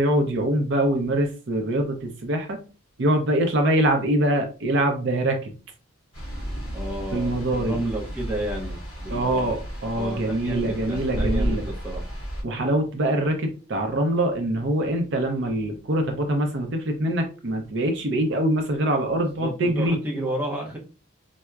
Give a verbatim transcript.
يقعد يعوم بقى ويمارس رياضة السباحة، يقعد بقى يطلع بقى يلعب ايه بقى، يلعب راكت في اه، في المضارب. الرملة وكده يعني بال... اه اه، اه، لا جميلة جامد ده، جميلة لا جامد ده جميلة. الصراحة. وحلاوة بقى الراكت على الرملة ان هو انت لما الكرة تخبطها مثلا وتفلت منك، ما تبعدش بعيد قوي مثلا غير على الارض، تقعد بالظبط، وتقعد تجري. تجري وراها.